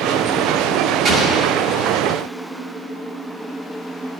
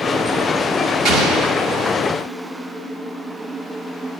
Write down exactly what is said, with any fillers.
(no speech)